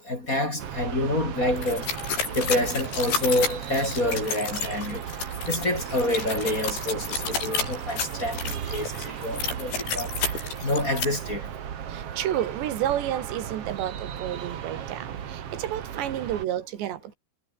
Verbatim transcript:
Uh, thanks, and you know, like uh, preparation also tests your resilience and it strips away the layers, forces you to you know, find strength in places you don't even know, know existed. True, resilience isn't about avoiding breakdown. It's about finding the will to get up again.